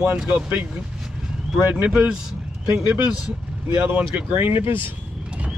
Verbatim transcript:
One's got big red nippers, pink nippers, and the other one's got green nippers.